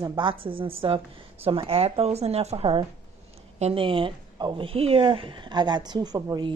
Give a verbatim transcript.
and boxes and stuff. So I'm gonna add those in there for her. And then over here, I got two Febreze.